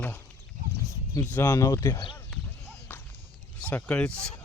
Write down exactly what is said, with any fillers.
जाणवते सकाळीच